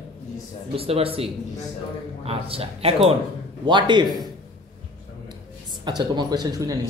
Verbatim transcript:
বুঝতে পারছি? আচ্ছা, এখন হোয়াট ইফ, আচ্ছা তোমার কোয়েশ্চেন শুনে নি।